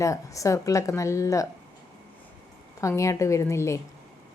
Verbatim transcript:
സർക്കിളൊക്കെ നല്ല ഭംഗിയായിട്ട് വരുന്നില്ലേ?